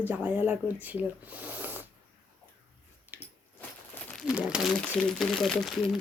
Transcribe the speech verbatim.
জ্বালা জ্বালা করছিল। দেখ আমার ছেলের জন্য কত পেন